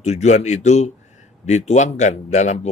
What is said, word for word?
Tujuan itu dituangkan dalam